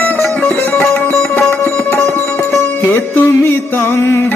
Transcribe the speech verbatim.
হে তুমি তন্দ্রা